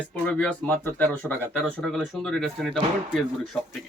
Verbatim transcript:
পড়বে ভিউয়ার্স মাত্র তেরোশো টাকা। তেরোশো টাকা হলে সুন্দর এই ড্রেসটা নিতে পারবেন পিএস বুটিক শপ থেকে।